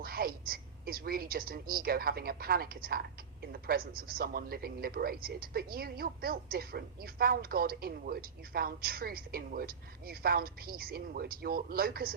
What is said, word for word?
hate is really just an ego having a panic attack in the presence of someone living liberated. But you, you're built different. You found God inward. You found truth inward. You found peace inward. Your locus